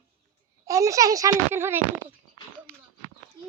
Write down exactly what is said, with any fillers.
এই নিশা সামনে কেন রে